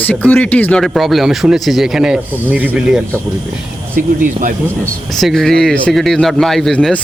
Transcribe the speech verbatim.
Security is not a problem. আমি শুনেছি যে এখানে নিরিবিলি একটা পরিবেশ। Security is my business. Security security is not my business.